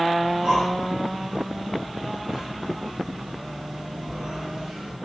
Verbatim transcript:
(no speech)